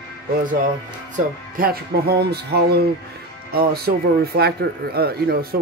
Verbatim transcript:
was uh, so Patrick Mahomes hollow uh, silver reflector, uh, you know, silver